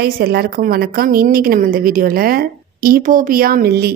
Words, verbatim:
Guys எல்லாருக்கும் வணக்கம். இன்னைக்கு நம்ம இந்த வீடியோல ஈபோபியா மில்லி